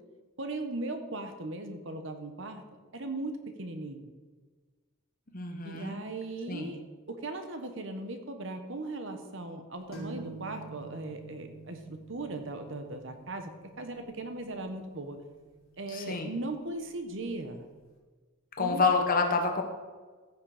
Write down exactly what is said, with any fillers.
Porém, o meu quarto mesmo, que eu alugava um quarto, era muito pequenininho. E Uhum. Sim. aí, o que ela estava querendo me cobrar com relação ao tamanho do quarto, eh eh, a estrutura da da da da casa, porque a casa era pequena, mas era muito boa, eh, Sim. não coincidia. Com o valor que E ela estava co